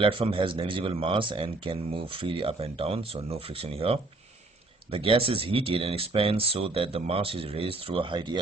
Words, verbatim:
Platform has negligible mass and can move freely up and down, so no friction here. The gas is heated and expands so that the mass is raised through a height